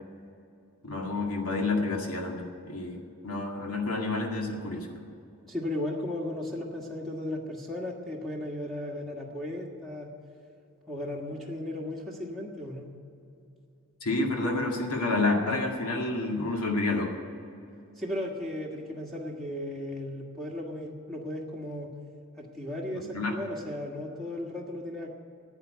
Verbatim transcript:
No, como que invadir la privacidad también. Y no, hablar con animales debe ser curioso. Sí, pero igual como conocer los pensamientos de otras personas te pueden ayudar a ganar apuestas o ganar mucho dinero muy fácilmente, ¿o no? Sí, es verdad, pero siento que a la larga al final uno se volvería loco. Sí, pero es que tenés que pensar de que el poder lo, puedes- lo puedes como activar y Controlar. desactivar, o sea, no todo el rato lo tienes